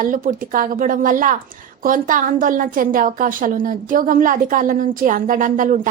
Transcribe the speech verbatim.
కళ్ళు పూర్తి కాకపోవడం వల్ల కొంత ఆందోళన చెందే అవకాశాలు ఉన్నాయి. ఉద్యోగంలో అధికారుల నుంచి అండదండలు ఉంటాయి.